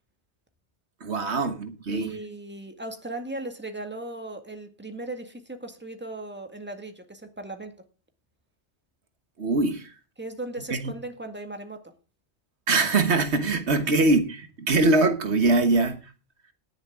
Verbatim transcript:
Wow, ok. Y Australia les regaló el primer edificio construido en ladrillo, que es el Parlamento, Uy. que es donde se esconden cuando hay maremoto. Ok, qué loco, ya, ya.